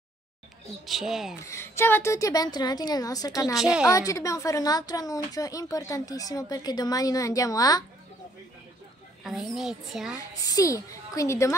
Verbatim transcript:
C'è. Ciao a tutti e bentornati nel nostro canale. Oggi dobbiamo fare un altro annuncio importantissimo perché domani noi andiamo a... a Venezia? Sì, quindi domani